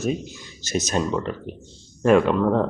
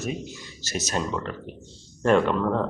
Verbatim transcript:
সেই সাইনবোর্ড আর কি। যাই হোক, আপনারা